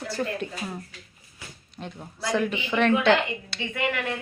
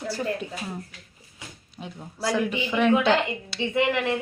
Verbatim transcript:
Six fifty. ఇదిగో అసలు different design అనేది